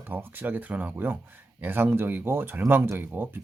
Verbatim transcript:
더 확실하게 드러나고요. 예상적이고 절망적이고